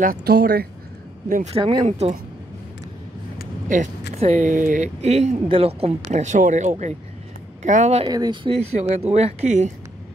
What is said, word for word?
las torres de enfriamiento este, y de los compresores. Ok, cada edificio que tú ves aquí